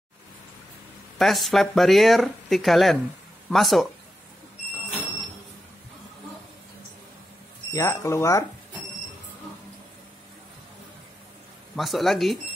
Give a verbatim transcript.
Tes flap barrier tiga len. Masuk. Ya, keluar. Masuk lagi.